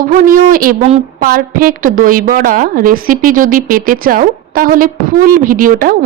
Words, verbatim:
লোভনীয় এবং পারফেক্ট দই বড়া রেসিপি যদি পেতে চাও তাহলে ফুল ভিডিওটা